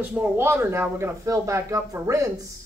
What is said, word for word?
There's more water now. We're going to fill back up for rinse.